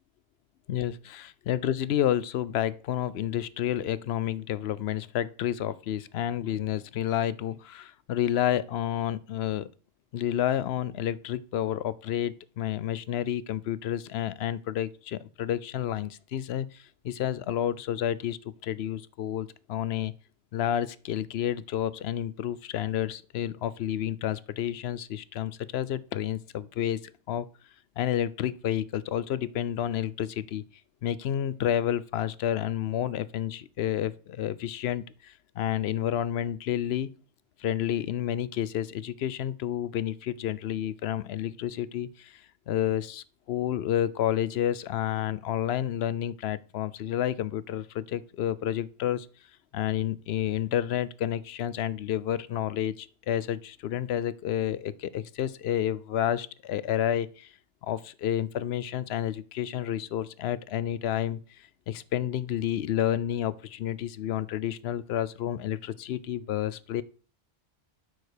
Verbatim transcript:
Yes, electricity also backbone of industrial economic developments. Factories, office, and business rely to rely on uh, rely on electric power, operate ma- machinery, computers, and, and production production lines. This uh, this has allowed societies to produce goods on a large scale, create jobs, and improve standards uh, of living. Transportation systems such as the trains, subways, of and electric vehicles also depend on electricity, making travel faster and more effici- uh, efficient and environmentally friendly. In many cases, education to benefit gently from electricity. Uh, school, uh, colleges, and online learning platforms rely computer project, uh, projectors and in, i- internet connections and deliver knowledge. As a student has a, uh, access a vast array of uh, information and education resource at any time, expanding le- learning opportunities beyond traditional classroom. Electricity bus play